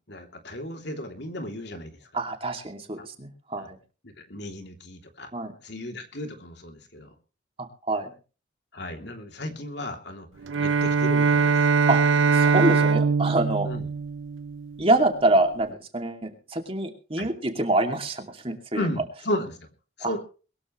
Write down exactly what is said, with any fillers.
なんか多様性とかでみんなも言うじゃないですか。ああ、確かにそうですね。はい。なんかネギ抜きとか、はい。つゆだくとかもそうですけど。あ、はい。はい。なので最近は、あの、減ってきてるみたいです。あ、そうですよね。あの、うん。嫌だったら、なんですかね、先にはい。言うっていう手もありましたもんね、そういえば。うん、そうなんですよ。そあ、う